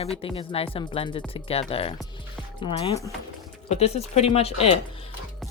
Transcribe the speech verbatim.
Everything is nice and blended together. All right, but this is pretty much it.